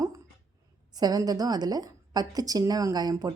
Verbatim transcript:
செவந்ததும் அதில் பத்து சின்ன வெங்காயம் போட்டு